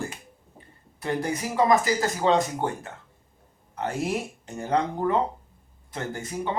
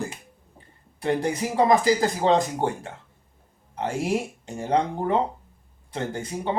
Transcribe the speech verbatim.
treinta y cinco más θ es igual a cincuenta. Ahí, en el ángulo treinta y cinco más